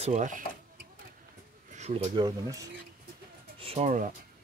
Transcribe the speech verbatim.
var. Şurada gördünüz. Sonra